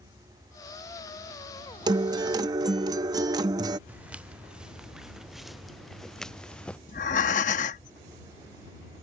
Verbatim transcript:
(no speech)